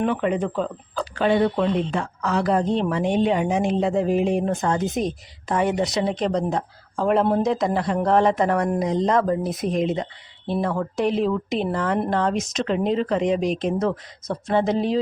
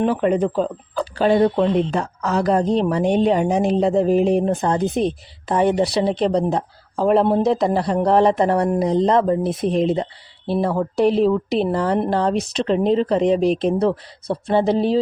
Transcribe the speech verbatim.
ಕಳೆದುಕೊ ಕಳೆದುಕೊಂಡಿದ್ದ. ಹಾಗಾಗಿ ಮನೆಯಲ್ಲಿ ಅಣ್ಣನಿಲ್ಲದ ವೇಳೆಯನ್ನು ಸಾಧಿಸಿ ತಾಯಿ ದರ್ಶನಕ್ಕೆ ಬಂದ. ಅವಳ ಮುಂದೆ ತನ್ನ ಕಂಗಾಲತನವನ್ನೆಲ್ಲ ಬಣ್ಣಿಸಿ ಹೇಳಿದ, ನಿನ್ನ ಹೊಟ್ಟೆಯಲ್ಲಿ ಹುಟ್ಟಿ ನಾನು ನಾವಿಷ್ಟು ಕಣ್ಣೀರು ಕರೆಯಬೇಕೆಂದು ಸ್ವಪ್ನದಲ್ಲಿಯೂ